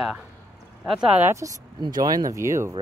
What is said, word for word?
Yeah, that's uh, that's just enjoying the view.